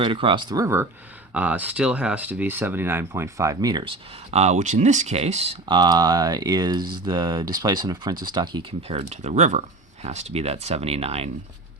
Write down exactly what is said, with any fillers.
right across the river uh, still has to be seventy-nine point five meters, uh, which in this case uh, is the displacement of Princess Ducky compared to the river. Has to be that seventy-nine